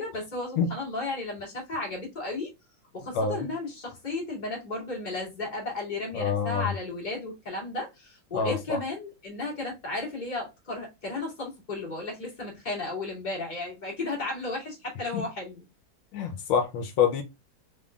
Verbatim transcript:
بس هو سبحان الله يعني لما شافها عجبته قوي، وخاصة اه انها مش شخصية البنات برضو الملزقة بقى اللي رامية نفسها اه على الولاد والكلام ده. اه وغير صح. كمان انها كانت عارف اللي هي كره- كرهانة الصنف كله، بقول لك لسه متخانة اول امبارح يعني، فاكيد هتعامله وحش حتى لو هو حلو. صح، مش فاضي.